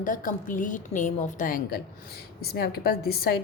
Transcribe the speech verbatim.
the complete name of the angle. इसमें आपके पास this side